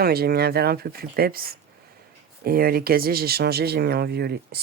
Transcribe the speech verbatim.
Mais j'ai mis un vert un peu plus peps. Et euh, les casiers, j'ai changé, j'ai mis en violet.